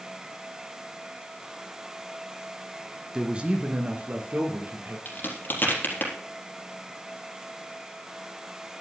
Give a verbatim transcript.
There was even enough left over to purchase.